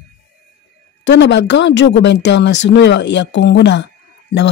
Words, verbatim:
to na ba grand jogo ba internationaux ya Congo na